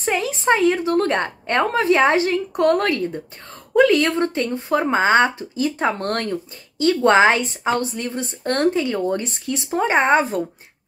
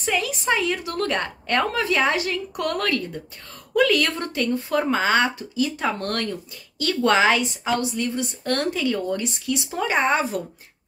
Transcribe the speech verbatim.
sem sair do lugar. É uma viagem colorida. O livro tem um formato e tamanho iguais aos livros anteriores que exploravam